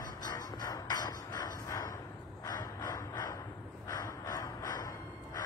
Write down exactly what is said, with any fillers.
(no speech)